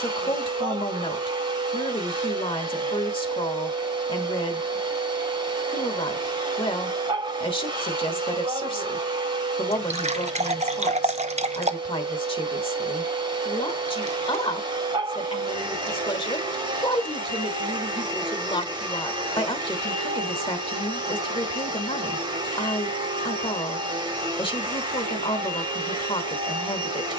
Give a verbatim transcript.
To quote formal note, merely a few lines of hurried scrawl, and read, "You were right. Well, I should suggest that of Circe, the woman who broke men's hearts," I replied mischievously. "Locked you up?" said Emily with displeasure. "Why do you permit really people to lock you up?" "My object in coming this afternoon was to repay the money I I borrowed." And she drew forth an envelope from her pocket and handed it to